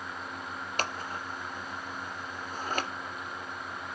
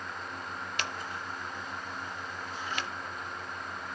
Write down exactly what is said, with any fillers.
(no speech)